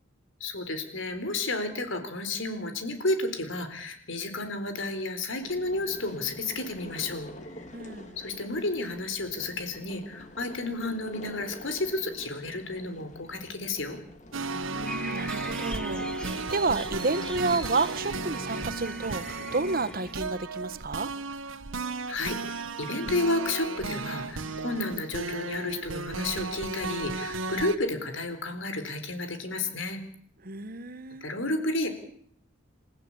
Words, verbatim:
そうですね。もし相手が関心を持ちにくいときは、身近な話題や最近のニュースと結びつけてみましょう。うん。そして無理に話を続けずに、相手の反応を見ながら少しずつ広げるというのも効果的ですよ。うーん、なるほど。では、イベントやワークショップに参加すると、どんな体験ができますか？はい。イベントやワークショップでは、困難な状況にある人の話を聞いたり、グループで課題を考える体験ができますね。うーん。またロールプレイ